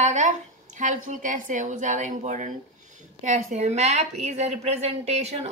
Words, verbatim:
ज़्यादा हेल्पफुल कैसे है, वो ज़्यादा इम्पोर्टेंट कैसे है। Map is a representation